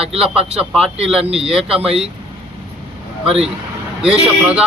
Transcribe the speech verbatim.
అఖిలపక్ష పార్టీలన్నీ ఏకమై మరి దేశ ప్రధాన